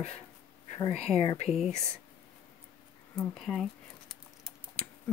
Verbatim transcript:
her hair piece. Okay.